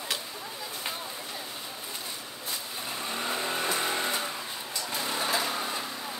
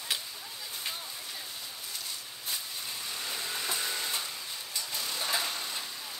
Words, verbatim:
(no speech)